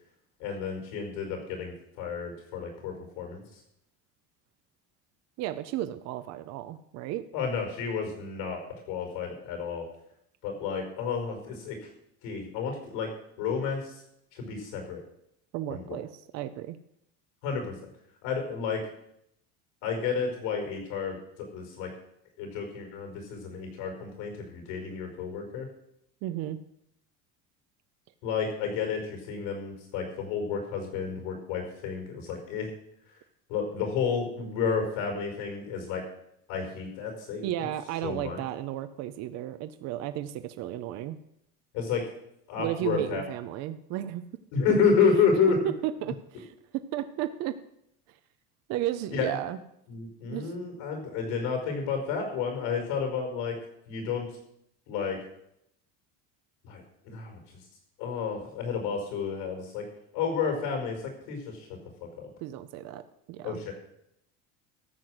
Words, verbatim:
and then she ended up getting fired for like poor performance. Yeah, but she wasn't qualified at all, right? Oh no, she was not qualified at all. But like, oh, it's like, okay, I want to, like, romance should be separate from workplace. I agree. Hundred percent. I don't like. I get it why H R is like joking around. This is an H R complaint if you're dating your coworker. Mm-hmm. Like, I get it. You're seeing them like the whole work husband, work wife thing. It's like it. The whole we're a family thing is like, I hate that saying. Yeah, I don't so like much. that in the workplace either. It's real. I just think it's really annoying. It's like, what if you hate your family? Like, I guess yeah. yeah. Mm-hmm. I, I did not think about that one. I thought about like you don't like like no, just oh. I had a boss who has like, oh, we're a family. It's like, please just shut the fuck up. Please don't say that. Yeah. Oh shit.